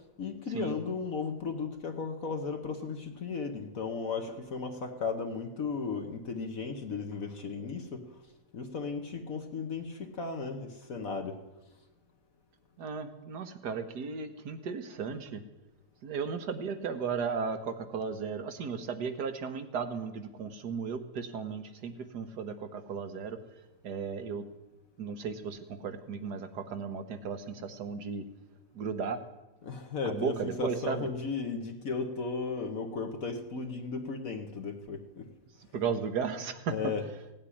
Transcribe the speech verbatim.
e criando Sim. um novo produto que é a Coca-Cola Zero para substituir ele. Então eu acho que foi uma sacada muito inteligente deles investirem nisso, justamente conseguindo identificar, né, esse cenário. Ah, nossa, cara, que, que interessante. Eu não sabia que agora a Coca-Cola Zero. Assim, eu sabia que ela tinha aumentado muito de consumo. Eu, pessoalmente, sempre fui um fã da Coca-Cola Zero. É, eu não sei se você concorda comigo, mas a Coca normal tem aquela sensação de grudar É, a tenho a boca depois, sabe? sensação de, de que eu tô. Meu corpo tá explodindo por dentro depois. Por causa do gás. É.